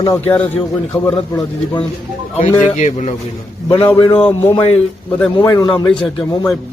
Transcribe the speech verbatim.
બનાવ ક્યારે થયો કોઈને ખબર નથી પડતી હતી, પણ અમને બનાવ બન્યો મોમાઈ બધા મોમાઈનું નામ લઈ છે કે મોમાઈ